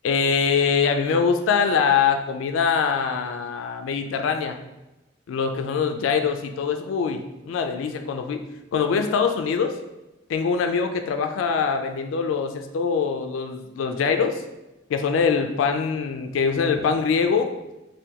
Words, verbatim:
Eh, a mí me gusta la comida mediterránea, lo que son los gyros y todo eso. Uy, una delicia. Cuando fui, cuando fui a Estados Unidos, tengo un amigo que trabaja vendiendo los, estos, los, los gyros, que son el pan, que usan el pan griego.